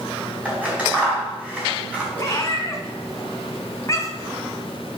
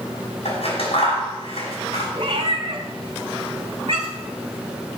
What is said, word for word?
(no speech)